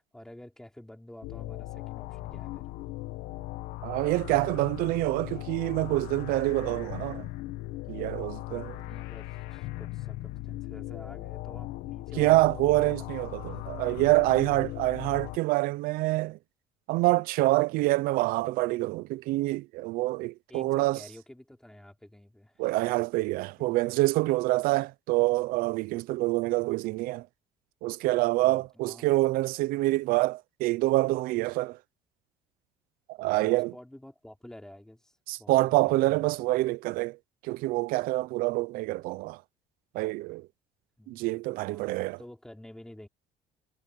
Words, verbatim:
और अगर कैफे बंद हुआ तो हमारा सेकंड ऑप्शन क्या है फिर? हाँ यार, कैफे बंद तो नहीं होगा क्योंकि मैं कुछ दिन पहले ही बता दूंगा ना उन्हें कि यार उस दिन अगर कुछ सर्कमस्टेंसेस ऐसे आ गए तो हम नीचे क्या वाले वो अरेंज नहीं होता। तो यार आई हार्ट आई हार्ट के बारे में आई एम नॉट श्योर कि यार मैं वहां पे पार्टी करूँ, क्योंकि वो एक एक थोड़ा, सेकंड कैरियोके भी तो था यहाँ पे कहीं पे। वो आई हार्ट पे ही है, वो वेंसडेज को क्लोज रहता है तो वीकेंड्स पे क्लोज होने का कोई सीन नहीं है। उसके अलावा हाँ, उसके ओनर से भी मेरी बात एक दो बार तो हुई है, पर आ, वो यार स्पॉट भी बहुत पॉपुलर है आई गेस, बहुत स्पॉट लोग जाते पॉपुलर है, हैं। बस वही दिक्कत है क्योंकि वो कैफे में पूरा बुक नहीं कर पाऊंगा भाई, हम्म, जेब पे भारी पड़ेगा और यार। तो वो करने भी नहीं देंगे।